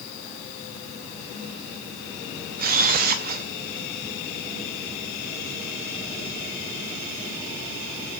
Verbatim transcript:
(no speech)